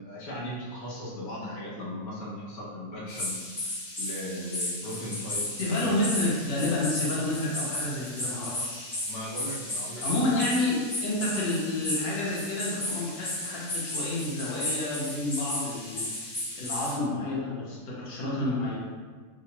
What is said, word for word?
بيبقى في عميل بتتخصص لبعض حاجات لمّا مثلًا يحصل conversion ل لprotein type بتبقى له limit غالبًا بتبقى له limit أو حاجة زي كده ما أعرفش. ما باقول لك عمومًا يعني أنت في الحاجة زي كده بتبقى محتاج تحدد شوية زوايا من بعض ال العظم المعين أو الستركشرات المعينة.